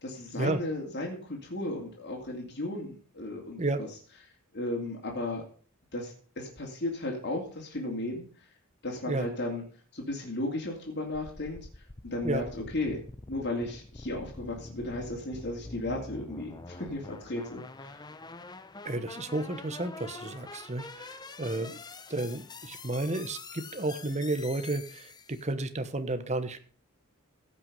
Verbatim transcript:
Das ist Ja. seine seine Kultur und auch Religion, äh, und so Ja. was. Ähm, aber das es passiert halt auch das Phänomen, dass man Ja. halt dann so 'n bisschen logisch auch drüber nachdenkt und dann Ja. merkt: „Okay, nur weil ich hier aufgewachsen bin, heißt das nicht, dass ich die Werte irgendwie von hier vertrete.“ Ey, das ist hochinteressant, was du sagst, nicht? Äh, denn ich meine, es gibt auch 'ne Menge Leute, die können sich davon dann gar nicht